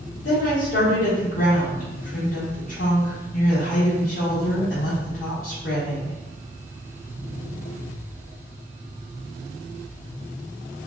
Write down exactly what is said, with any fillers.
Then I started at the ground, trimmed up the trunk near the height of the shoulder, and left the top spreading.